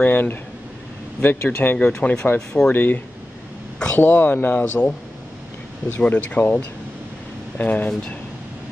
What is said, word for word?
brand Victor Tango twenty-five forty claw nozzle is what it's called, and